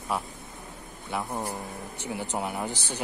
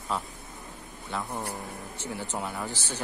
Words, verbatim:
好，然后基本都装完，然后就试一下。